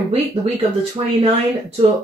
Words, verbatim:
week, the week of the twenty-ninth to